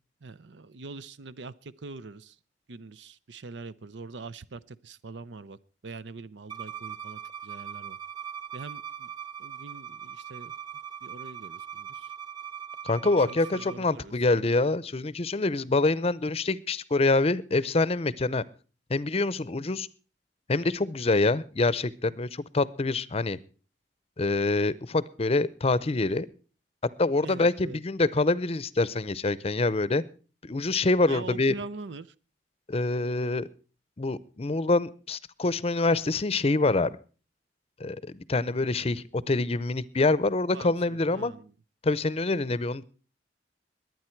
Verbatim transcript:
Ee, Yol üstünde bir Akyaka'ya uğrarız. Gündüz bir şeyler yaparız. Orada Aşıklar Tepesi falan var bak. Veya ne bileyim Albay Koyu falan, çok güzel yerler var. Ve hem gün işte bir orayı görürüz gündüz. Kanka bu Akçak'ta Akyaka çok sahilini mantıklı görürüz. geldi ya. Sözünü kesiyorum da biz balayından dönüşte gitmiştik oraya abi. Efsane bir mekan ha. Hem biliyor musun ucuz hem de çok güzel ya. Gerçekten böyle çok tatlı bir hani e, ufak böyle tatil yeri. Hatta orada Evet belki bir evet. gün de kalabiliriz istersen geçerken ya böyle. Bir ucuz şey var Ya orada o bir planlanır. e, bu Muğla Sıtkı Koçman Üniversitesi'nin şeyi var abi. E, bir tane böyle şey oteli gibi minik bir yer var. Orada Var. kalınabilir ama Ha. tabii senin önerin ne bir onu